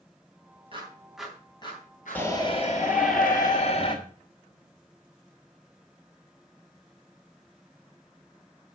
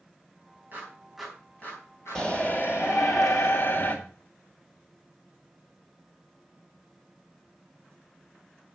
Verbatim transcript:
(no speech)